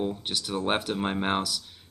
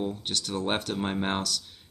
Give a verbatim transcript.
just to the left of my mouse